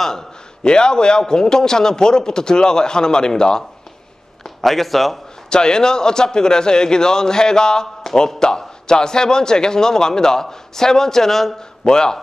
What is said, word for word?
얘하고 얘하고 공통 찾는 버릇부터 들라고 하는 말입니다. 알겠어요? 자, 얘는 어차피 그래서 여기는 해가 없다. 자, 세 번째 계속 넘어갑니다. 세 번째는 뭐야?